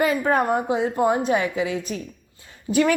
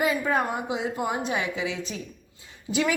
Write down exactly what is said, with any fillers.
ਭੈਣ ਭਰਾਵਾਂ ਕੋਲ ਪਹੁੰਚ ਜਾਇਆ ਕਰੇ ਜੀ। ਜਿਵੇਂ